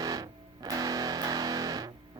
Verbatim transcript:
(no speech)